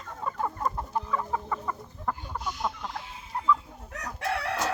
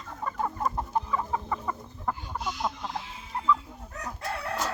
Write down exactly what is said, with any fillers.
(no speech)